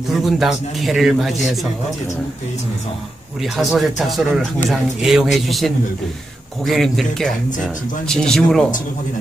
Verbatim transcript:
붉은 닭해를 맞이해서 어, 우리 하소대탁소를 항상 애용해 주신 고객님들께 진심으로